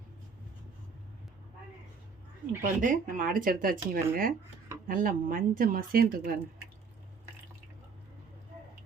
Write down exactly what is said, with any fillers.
இப்போ வந்து நம்ம அடிச்சு எடுத்தாச்சு பாருங்க, நல்லா மஞ்சள் மசேன்னு இருக்கு பாருங்க.